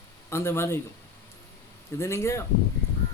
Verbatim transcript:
அந்த மாதிரி இருக்கும். இது நீங்கள்